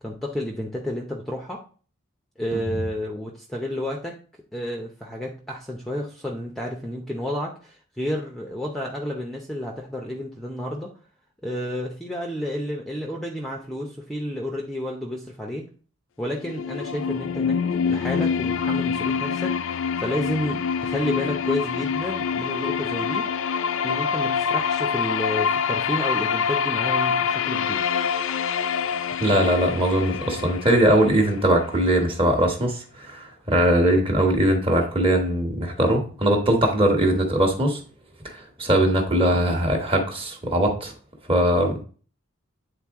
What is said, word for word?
تنتقي الايفنتات اللي انت بتروحها، مم. آه، وتستغل وقتك آه، في حاجات احسن شويه، خصوصا ان انت عارف ان يمكن وضعك غير وضع اغلب الناس اللي هتحضر الايفنت ده النهارده. آه، في بقى اللي اللي اللي اوريدي معاه فلوس، وفي اللي اوريدي والده بيصرف عليه. ولكن انا شايف ان انت هناك لحالك ومتحمل مسؤوليه نفسك، فلازم تخلي بالك كويس جدا من النقطه زي دي، ان انت ما تسرحش في ال- في الترفيه او الايفنتات دي معاهم بشكل كبير. لا لا لا، ما اظنش اصلا. بالتالي دي اول ايفنت تبع الكليه مش تبع اراسموس. آه، ده يمكن اول ايفنت تبع الكليه نحضره. انا بطلت احضر ايفنتات اراسموس بسبب انها كلها هاكس وعبط. ف